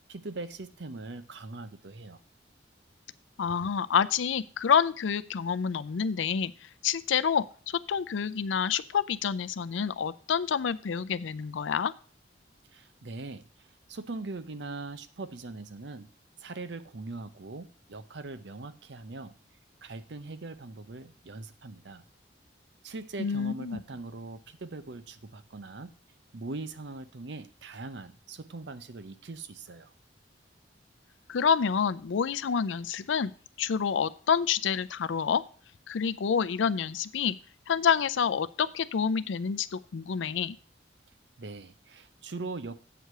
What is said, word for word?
피드백 시스템을 강화하기도 해요. 아, 아직 그런 교육 경험은 없는데, 실제로 소통 교육이나 슈퍼비전에서는 어떤 점을 배우게 되는 거야? 네, 소통 교육이나 슈퍼비전에서는 사례를 공유하고 역할을 명확히 하며 갈등 해결 방법을 연습합니다. 실제 경험을 음, 바탕으로 피드백을 주고받거나 모의 상황을 통해 다양한 소통 방식을 익힐 수 있어요. 그러면 모의 상황 연습은 주로 어떤 주제를 다루어? 그리고 이런 연습이 현장에서 어떻게 도움이 되는지도 궁금해. 네, 주로 역,